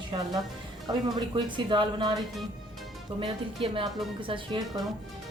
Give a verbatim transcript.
इंशाल्लाह। अभी मैं बड़ी क्विक सी दाल बना रही थी तो मेरा दिल किया मैं आप लोगों के साथ शेयर करूं